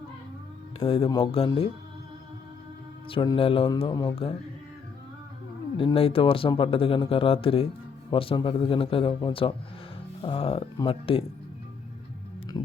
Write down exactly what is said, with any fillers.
ఇది మొగ్గ అండి, చూడండి ఎలా ఉందో మొగ్గ. నిన్నైతే వర్షం పడ్డది కనుక, రాత్రి వర్షం పడ్డది కనుక అది కొంచెం మట్టి